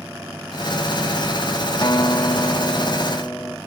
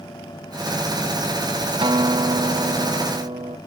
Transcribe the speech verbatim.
(no speech)